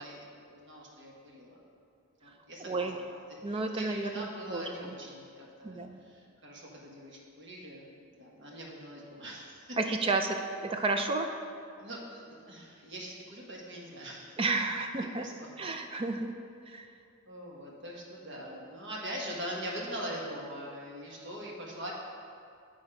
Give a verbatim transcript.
ножные были. А, я Ой, согласна. Т ну в это, те времена наверно, было не сложно. очень как-то Да. хорошо, когда девочки курили. Да, она мне говорила. А сейчас эт это хорошо? Ну, н я щас не курю, поэтому я не знаю, не могу сказать. Вот, так что да. Но опять же, вот она меня выгнала из дома, и что? И пошла